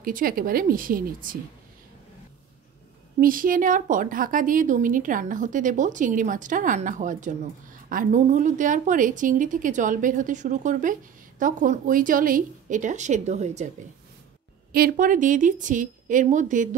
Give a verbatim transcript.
কিছু একেবারে মিশিয়ে নিচ্ছি। মিশিয়ে নেওয়ার পর ঢাকা দিয়ে দু মিনিট রান্না হতে দেব চিংড়ি মাছটা রান্না হওয়ার জন্য। আর নুন হলুদ দেওয়ার পরে চিংড়ি থেকে জল বের হতে শুরু করবে, তখন ওই জলেই এটা সেদ্ধ হয়ে যাবে। এরপরে দিয়ে দিচ্ছি এর মধ্যে